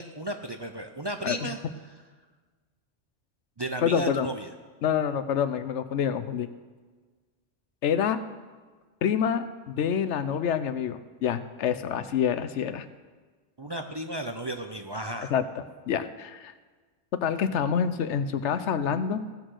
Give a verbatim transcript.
una, una prima de la amiga perdón, de tu novia. No, no, no, perdón, me, me confundí, me confundí. Era prima de la novia de mi amigo. Ya, eso, así era, así era. Una prima de la novia de tu amigo, ajá. Exacto, ya. Total, que estábamos en su, en su casa hablando